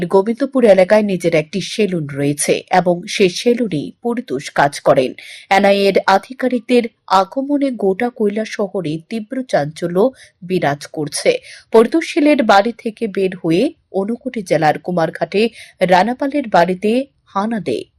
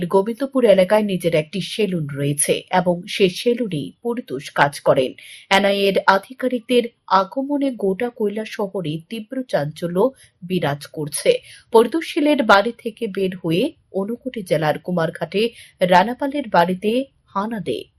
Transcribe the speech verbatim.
গোবিন্দপুর এলাকায় নিজের একটি সেলুন রয়েছে এবং সে সেলুনেই পরিতোষ কাজ করেন। এনআইএর আধিকারিকদের আগমনে গোটা কৈলাস শহরে তীব্র চাঞ্চল্য বিরাজ করছে। পরিতোষ শীলের বাড়ি থেকে বের হয়ে ঊনকোটি জেলার কুমারঘাটে রানাপালের বাড়িতে হানা দেয়